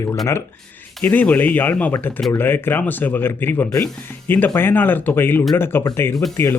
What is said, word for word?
உள்ளனர். இதேவேளை யாழ் மாவட்டத்தில் உள்ள கிராம சேவகர் பிரிவொன்றில் இந்த பயனாளர் தொகையில் உள்ளடக்கப்பட்ட இருபத்தி ஏழு